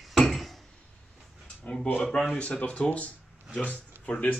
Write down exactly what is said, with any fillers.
I bought a brand new set of tools just for this